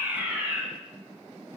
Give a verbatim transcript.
(no speech)